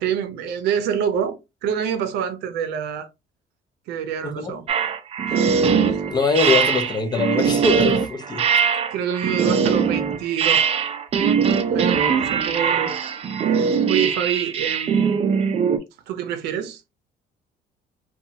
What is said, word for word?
Sí, debe ser loco. Creo que a mí me pasó antes de la edad que debería haber pasado. No, a mí me llegó hasta los treinta, la verdad. Creo que a mí me llegó hasta los veintidós. Pero es un poco... Oye, Fabi, eh, ¿tú qué prefieres?